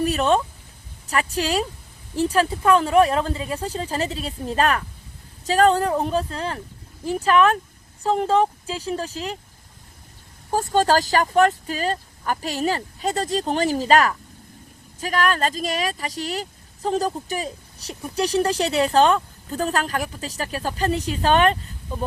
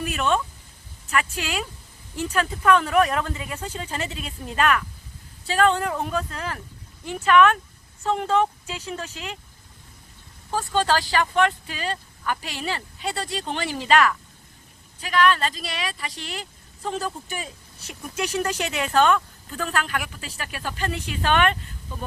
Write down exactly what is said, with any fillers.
위로 자칭 인천 특파원으로 여러분들에게 소식을 전해드리겠습니다. 제가 오늘 온 것은 인천 송도 국제신도시 포스코 더샤 퍼스트 앞에 있는 해돋이 공원입니다. 제가 나중에 다시 송도 국제, 국제신도시에 대해서 부동산 가격부터 시작해서 편의시설, 뭐